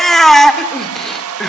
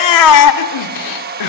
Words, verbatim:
(no speech)